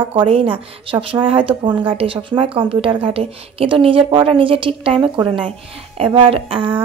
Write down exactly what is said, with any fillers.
করেই না, সবসময় হয়তো ফোন ঘাটে, সবসময় কম্পিউটার ঘাটে, কিন্তু নিজের পড়াটা নিজে ঠিক টাইমে করে নেয়। এবার